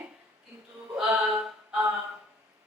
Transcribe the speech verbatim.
কিন্তু